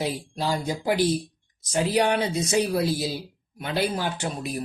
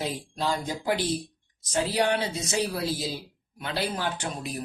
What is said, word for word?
நான் எப்படி சரியான திசை வழியில் மடைமாற்ற முடியும்?